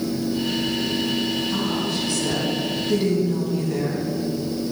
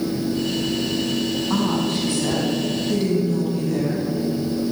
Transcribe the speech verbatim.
Ah, she said, they didn't know me there.